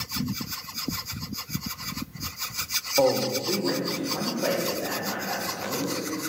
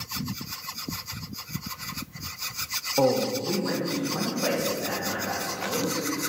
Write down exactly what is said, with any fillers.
Oh, we went to fun places that night, I suppose.